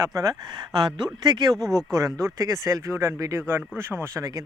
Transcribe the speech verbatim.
আপনারা দূর থেকে উপভোগ করেন, দূর থেকে সেলফি উঠান, ভিডিও করেন, কোনো সমস্যা নেই। কিন্তু